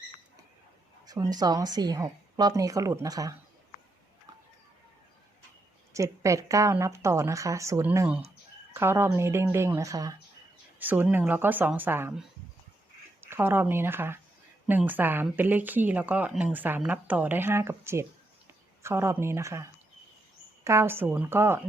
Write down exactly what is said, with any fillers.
ศูนย์สองสี่หกรอบนี้ก็หลุดนะคะเจ็ดแปดเก้านับต่อนะคะศูนย์หนึ่งเข้ารอบนี้เด้งๆนะคะศูนย์หนึ่งแล้วก็สองสามเข้ารอบนี้นะคะหนึ่งสามเป็นเลขคี่แล้วก็หนึ่งสามนับต่อได้ห้ากับเจ็ดเข้ารอบนี้นะคะเก้าศูนย์ก็